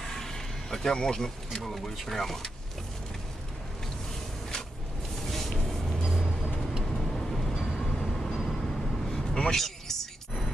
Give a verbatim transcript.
Хотя можно было бы и прямо. Ну, мы сейчас...